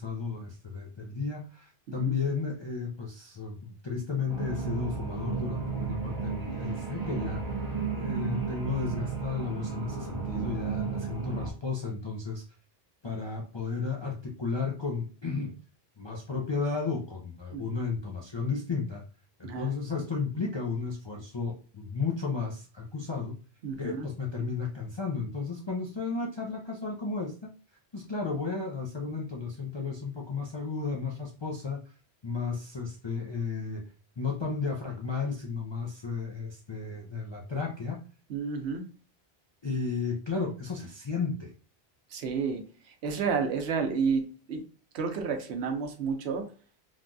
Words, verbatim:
Pasado este, de- del día. También, eh, pues tristemente he sido fumador durante buena parte de mi vida y sé que ya eh, tengo desgastada la voz en ese sentido, ya la siento rasposa, entonces para poder articular con más propiedad o con alguna entonación distinta, Ah, entonces esto implica un esfuerzo mucho más acusado que ujú, pues me termina cansando. Entonces cuando estoy en una charla casual como esta, pues claro, voy a hacer una entonación tal vez un poco más aguda, más rasposa, más, este, eh, no tan diafragmal, sino más eh, este, de la tráquea. ujú. Y claro, eso se siente. Sí, es real, es real. Y, y creo que reaccionamos mucho.